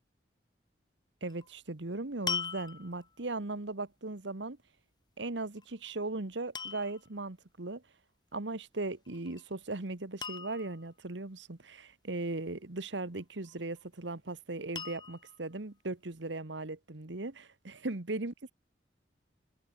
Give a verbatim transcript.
Evet işte diyorum ya, o yüzden maddi anlamda baktığın zaman en az iki kişi olunca gayet mantıklı. Ama işte e, sosyal medyada şey var ya, hani hatırlıyor musun? E, dışarıda iki yüz liraya satılan pastayı evde yapmak istedim, dört yüz liraya mal ettim diye. Benimki